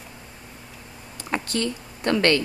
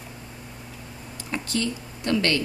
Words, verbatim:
Aqui também.